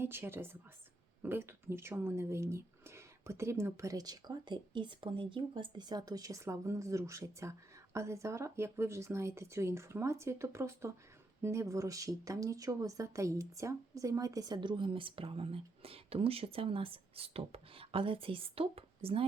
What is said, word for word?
не через вас. Ви тут ні в чому не винні. Потрібно перечекати, і з понеділка, з десятого числа, воно зрушиться. Але зараз, як ви вже знаєте цю інформацію, то просто не ворушіть, там нічого, затаїться, займайтеся другими справами. Тому що це в нас стоп. Але цей стоп, знаєте,